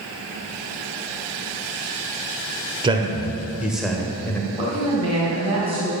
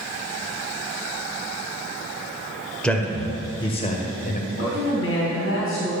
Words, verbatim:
Done. He said.